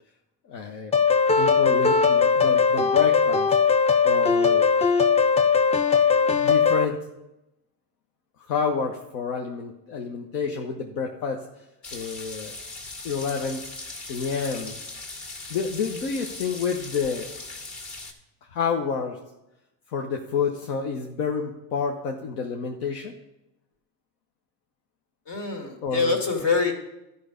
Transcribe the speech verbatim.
uh, people with the, the breakfast or different hours for aliment, alimentation with the breakfast uh, eleven p m. Do, do, do you think with the hours for the food so is very important in the alimentation Mm, yeah, or that's a very